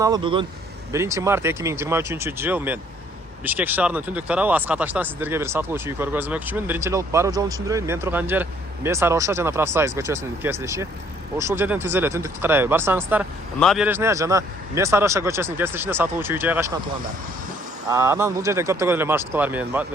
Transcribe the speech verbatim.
Бүгін бірінші март екі мың жиырма үшінші жыл мен Бишкек шаарынын түндүк тарабы Аскаташтан сиздерге бир сатылуучу үй көргөзмөкчүмүн. Биринчи эле баруу жолун түшүндүрөйүн. Мен турган жер Месароша жана Профсоюз көчөсүнүн кесилиши. Ушул жерден түз эле түндүктү карай барсаңыздар, Набережная жана Месароша көчөсүнүн кесилишинде сатылуучу үй жайгашкан туугандар. Анан бул жерде көптөгөн эле маршруткалар менен